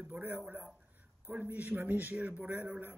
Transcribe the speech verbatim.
בורא העולם. כל מי שמאמין שיש בורא לעולם,